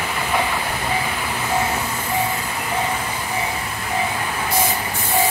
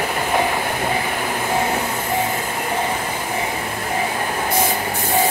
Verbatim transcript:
(no speech)